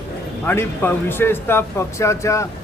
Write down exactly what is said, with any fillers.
आणि प विशेषतः पक्षाच्या